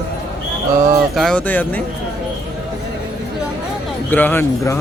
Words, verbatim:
काय होतं यातनी? ग्रहण ग्रहण